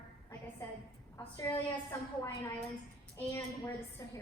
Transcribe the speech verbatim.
like I said, Australia, some Hawaiian Islands, and where the Sahara